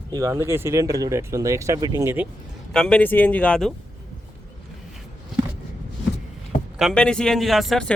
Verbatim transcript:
ఇవి అందుకే సిలిండర్ చూడు ఎట్లుందో, ఎక్స్ట్రా ఫిట్టింగ్. ఇది కంపెనీ సిఎన్జి కాదు, కంపెనీ సిఎన్జి కాదు సార్.